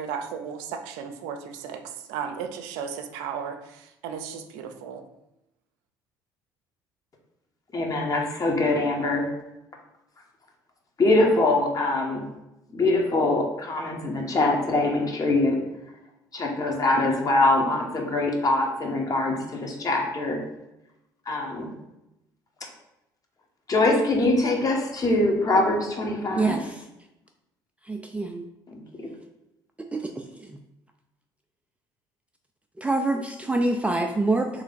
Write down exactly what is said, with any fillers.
that whole section four through six. Um, it just shows his power, and it's just beautiful. Amen. That's so good, Amber. Beautiful, um, beautiful comments in the chat today. Make sure you check those out as well. Lots of great thoughts in regards to this chapter. Um, Joyce, can you take us to Proverbs twenty-five? Yes, I can. Thank you. Proverbs twenty-five, more